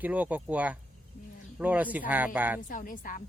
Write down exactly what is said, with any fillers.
กิโลกว่าๆโลละสิบห้าบาทมื้อเช้าได้สาม